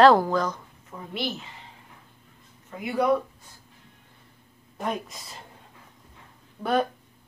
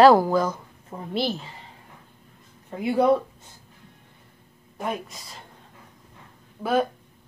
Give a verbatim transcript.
That one will. For me. For you goats. Yikes. But